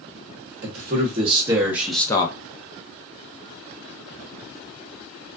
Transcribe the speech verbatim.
At the foot of the stairs she stopped.